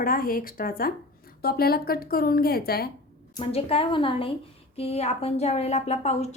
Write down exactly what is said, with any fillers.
कपडा आहे एक्स्ट्राचा तो आपल्याला कट करून घ्यायचा आहे, म्हणजे काय होणार नाही की आपण ज्या वेळेला आपला पाऊच